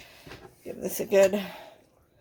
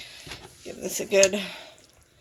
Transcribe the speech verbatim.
Give this a good